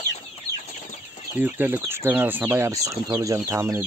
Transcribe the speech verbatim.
Büyüklerle küçüklerin arasında bayağı bir sıkıntı olacağını tahmin ediyorum.